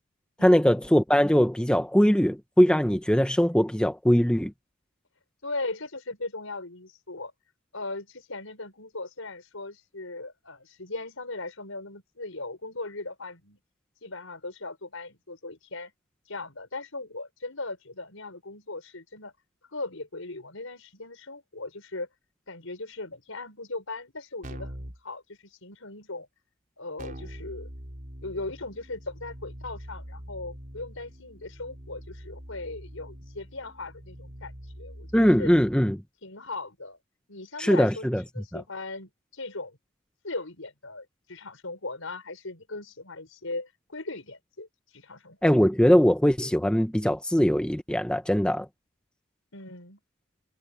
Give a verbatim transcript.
他那个坐班就比较规律，会让你觉得生活比较规律。对，这就是最重要的因素。呃，之前那份工作虽然说是呃时间相对来说没有那么自由，工作日的话你基本上都是要坐班一坐坐一天这样的，但是我真的觉得那样的工作是真的特别规律。我那段时间的生活就是感觉就是每天按部就班，但是我觉得很好，就是形成一种呃就是有有一种就是走在轨道上，然后不用担心你的生活就是会有一些变化的那种感觉，我觉得嗯是嗯嗯，挺好的。你相对是的，来说，是的，你更喜是的。欢这种自由一点的职场生活呢，还是你更喜欢一些规律一点的职场生哎，活？我觉得我会喜欢比较自由一点的，真的。嗯。